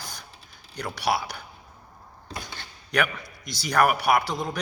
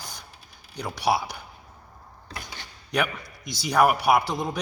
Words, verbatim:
it'll pop. Yep, you see how it popped a little bit?